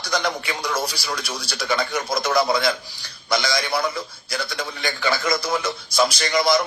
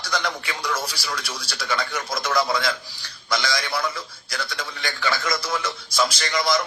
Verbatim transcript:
തന്നെ മുഖ്യമന്ത്രിയുടെ ഓഫീസിനോട് ചോദിച്ചിട്ട് കണക്കുകൾ പുറത്തുവിടാൻ പറഞ്ഞാൽ നല്ല കാര്യമാണല്ലോ. ജനത്തിന്റെ മുന്നിലേക്ക് കണക്കുകൾ എത്തുമല്ലോ, സംശയങ്ങൾ മാറും.